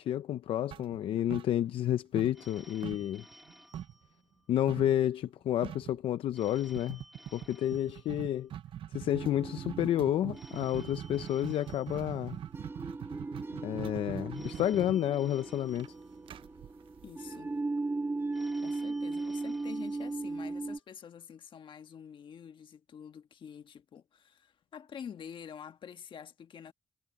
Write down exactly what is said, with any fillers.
com o próximo e não tem desrespeito e não vê, tipo, a pessoa com outros olhos, né? Porque tem gente que se sente muito superior a outras pessoas e acaba é, estragando, né, o relacionamento. Isso. Com certeza. Sempre tem gente assim, mas essas pessoas assim que são mais humildes e tudo, que, tipo, aprenderam a apreciar as pequenas